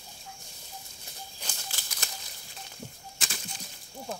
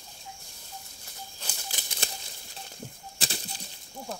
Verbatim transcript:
Опа.